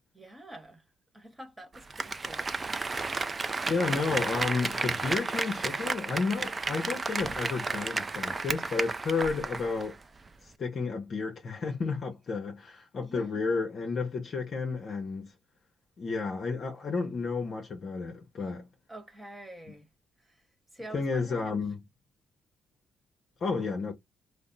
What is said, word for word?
Yeah, I thought that was pretty cool. Yeah, no, um, the beer town chicken, I'm not, I don't think I've ever tried to practice, but I've heard about sticking a beer can up the up the Yeah. rear end of the chicken, and yeah, I I, I don't know much about it, but Okay. See, I thing was is, wondering if um, oh yeah, no,